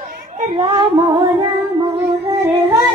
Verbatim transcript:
Ram Ram Hare Hare.